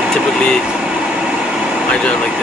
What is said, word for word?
Typically, I do it like this.